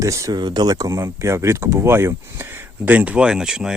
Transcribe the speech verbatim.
десь далеко я рідко буваю, день-два і починаю